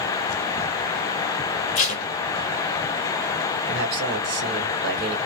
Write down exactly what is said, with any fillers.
Perhaps I don't see like any